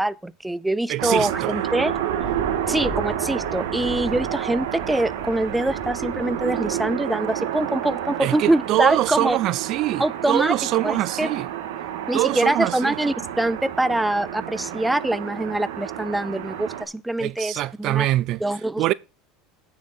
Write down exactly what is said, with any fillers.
porque yo he visto Existo. gente, sí, como existo, y yo he visto gente que con el dedo está simplemente deslizando y dando así, pum, pum, pum, pum, pum, Es que pum, ¿sabes? todos Como somos así, todos automático, somos es que así, ni todos siquiera somos se toman así. el instante para apreciar la imagen a la que le están dando el me gusta, simplemente es una Exactamente. acción. Por,